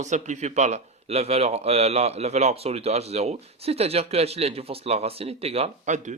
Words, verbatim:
on simplifie par la, la, valeur, euh, la, la valeur absolue de h zéro, c'est-à-dire que h' la racine est égale à deux.